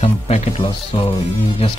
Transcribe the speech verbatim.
some packet loss, so you just